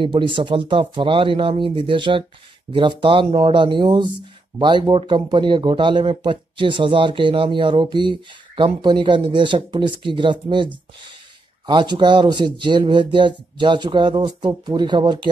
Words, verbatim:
बड़ी सफलता। फरार इनामी निदेशक गिरफ्तार। Noida news. Bike boat company के घोटाले में पच्चीस हजार के इनामी आरोपी कंपनी का निदेशक पुलिस की गिरफ्त में आ चुका है और उसे जेल भेज दिया जा चुका है। दोस्तों पूरी खबर क्या